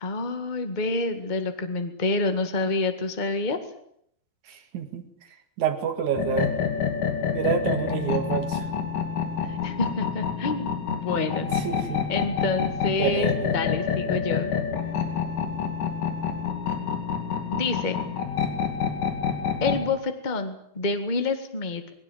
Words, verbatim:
Ay, ve, de lo que me entero, no sabía, ¿tú sabías? Tampoco, la verdad. Era también elegido falso. Bueno, Sí, sí. Dale, entonces, dale, dale. dale, sigo yo. Dice, el bofetón de Will Smith